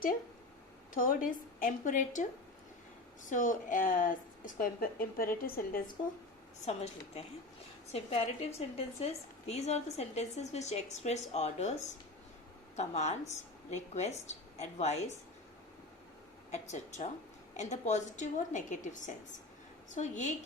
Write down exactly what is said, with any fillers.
Third is imperative. सो इसको imperative sentence को समझ लेते हैं। सो imperative sentences, these are the sentences which express orders, commands, request, advice etcetera in the positive और negative sense. सो ये